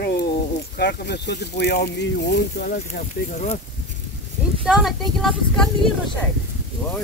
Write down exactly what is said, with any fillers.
O, o cara começou a deboiar o milho ontem, olha que já tem garoto. Então, nós temos que ir lá buscar milho, chefe.